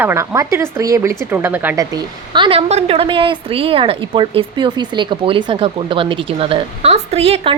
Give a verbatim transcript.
തവണ മറ്റൊരു സ്ത്രീയെ വിളിച്ചിട്ടുണ്ടെന്ന് കണ്ടെത്തി. ആ നമ്പറിന്റെ ഉടമയായ സ്ത്രീയെയാണ് ഇപ്പോൾ എസ് പി ഓഫീസിലേക്ക് പോലീസ് സംഘം കൊണ്ടുവന്നിരിക്കുന്നത്. ആ സ്ത്രീയെ